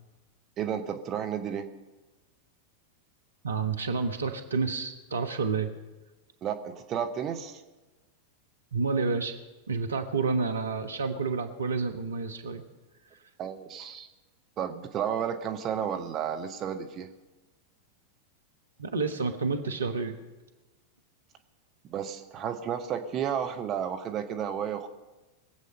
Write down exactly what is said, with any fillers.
ايه ده، انت بتروح النادي ليه؟ انا مش انا مشترك في التنس تعرفش ولا ايه؟ لا، انت بتلعب تنس؟ امال إيه يا باشا؟ مش بتاع كوره، انا انا الشعب كله بيلعب كوره، لازم ابقى مميز شويه. عايش. طب بتلعبها بقالك كام سنة ولا لسه بادئ فيها؟ لا لسه ما كملتش شهرين. بس حاسس نفسك فيها ولا واخدها كده هواية وخ-